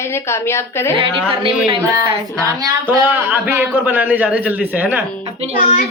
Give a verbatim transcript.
इन्हें कामयाब करे, एडिट करने में टाइम लगता है। तो अभी एक और बनाने जा रहे हैं जल्दी से, है ना।